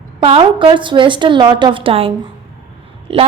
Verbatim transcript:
Power cuts waste a lot of time.